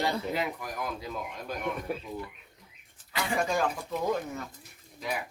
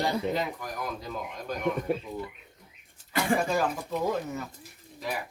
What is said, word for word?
เพื่อนคอยอ้อมใช่หมอไอ้เบิร์อ้อมกระปูอ้อมกระยองกระปูเนาะแก่